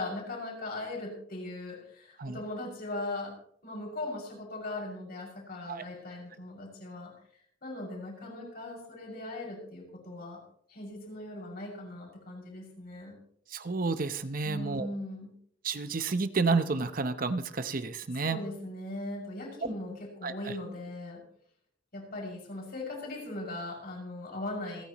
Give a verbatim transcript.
なかなか会えるっていうおはい。友達は、ま、向こうも仕事があるので、朝からはい。大体の友達は。なので、なかなかそれで会えるっていうことは、平日の夜はないかなって感じですね。そうですうーね、もう、ん。じゅうじ過ぎってなるとなかなか難しいですね。そうですね。と夜勤も結構多いはいはい。ので、やっぱりその生活リズムが、あの、合わない